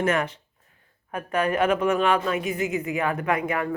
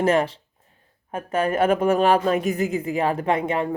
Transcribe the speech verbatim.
Caner. Hatta arabaların altından gizli gizli geldi ben gelmedim.